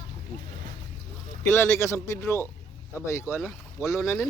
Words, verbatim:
Pila ni ka San Pedro? Abay, ko ano? Walo na nin?